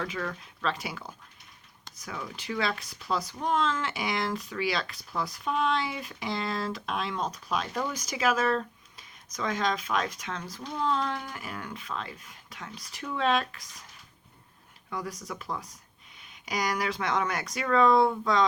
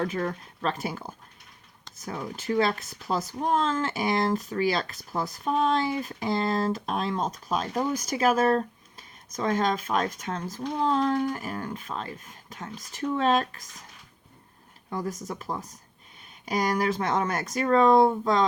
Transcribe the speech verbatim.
larger rectangle. So two x plus one and three x plus five, and I multiply those together. So I have five times one and five times two x. Oh, this is a plus. And there's my automatic zero.